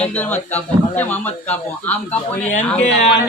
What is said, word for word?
મત કાપો કેમ આમ જ કાપો આમ કાપો ને એમ કે